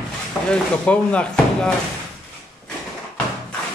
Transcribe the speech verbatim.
Wielkopomna chwila.